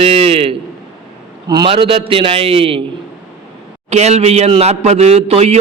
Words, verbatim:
மருதத்திணை. கேள்வி எண் நாற்பது. தொய்யும்